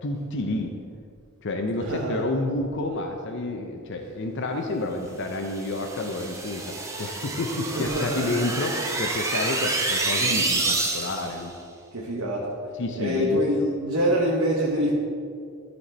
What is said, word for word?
tutti lì, cioè il negozietto era un buco, ma stavi, cioè, entravi, sembrava di stare a New York all'ora di punta, entravi dentro per cercare qualcosa di particolare. Che figata. Sì, sì. E i tuoi generi invece di